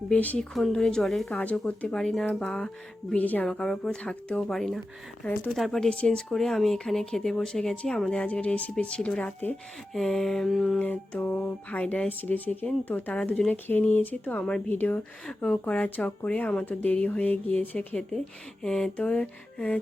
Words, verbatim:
বেশিক্ষণ ধরে জলের কাজও করতে পারি না বা ভিজে জামা কাপড় পরে থাকতেও পারি না। তো তারপর ড্রেস চেঞ্জ করে আমি এখানে খেতে বসে গেছি। আমাদের আজকে রেসিপি ছিল রাতে তো ফ্রাইড রাইস, চিলি চিকেন। তো তারা দুজনে খেয়ে নিয়েছে। তো আমার ভিডিও করার চক করে আমার তো দেরি হয়ে গিয়েছে খেতে। তো